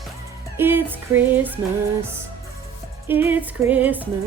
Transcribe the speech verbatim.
It's Christmas. It's Christmas.